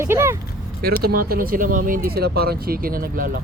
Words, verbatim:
Sige na. Pero tumatalon sila, mama, hindi sila parang chicken na naglalak.